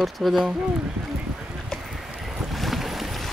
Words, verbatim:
Retrouver devant.